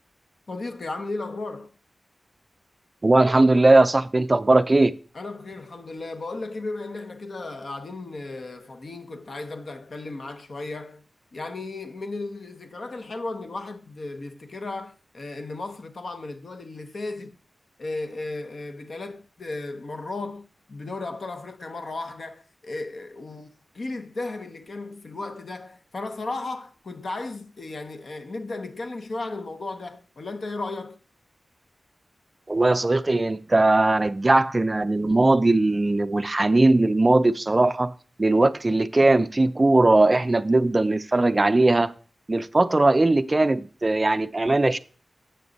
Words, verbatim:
صديقي عامل ايه الاخبار؟ والله الحمد لله يا صاحبي، انت اخبارك ايه؟ انا بخير الحمد لله. بقول لك ايه، بما ان احنا كده قاعدين آه، فاضيين، كنت عايز ابدا اتكلم معاك شويه. يعني من الذكريات الحلوه ان الواحد آه، بيفتكرها، آه، ان مصر طبعا من الدول اللي فازت بثلاث مرات بدوري ابطال افريقيا مره واحده. آه، آه، والجيل الذهبي اللي كان في الوقت ده. فانا صراحه كنت عايز يعني آه، نبدا نتكلم شويه عن الموضوع ده، ولا انت ايه رايك؟ والله يا صديقي، انت رجعتنا للماضي ال- والحنين للماضي بصراحة، للوقت اللي كان فيه كورة احنا بنفضل نتفرج عليها، للفترة اللي كانت يعني بأمانة